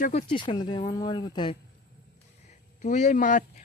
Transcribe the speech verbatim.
করছিস কেন? তুই আমার মোবাইল কোথায়? তুই এই মাছ